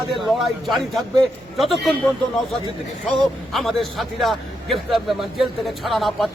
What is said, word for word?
আমাদের লড়াই জারি থাকবে যতক্ষণ পর্যন্ত নওশাদ সিদ্দিকী সহ আমাদের সাথীরা জেল থেকে ছাড়া না পাচ্ছে।